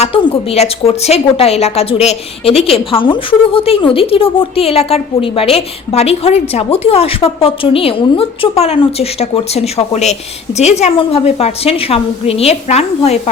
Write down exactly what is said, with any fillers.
আতঙ্ক বিরাজ করছে গোটা এলাকা জুড়ে। এদিকে ভাঙন শুরু হতেই নদী তীরবর্তী এলাকার পরিবারে বাড়িঘরের যাবতীয় আসবাবপত্র নিয়ে অন্যত্র পালানোর চেষ্টা করছেন সকলে। যে যেমনভাবে পারছেন সামগ্রী নিয়ে প্রাণ ভয়ে